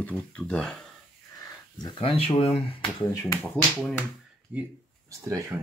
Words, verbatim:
Вот туда заканчиваем, заканчиваем похлопыванием и встряхиванием.